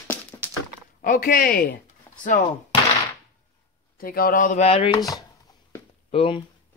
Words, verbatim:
Okay, so take out all the batteries. Boom.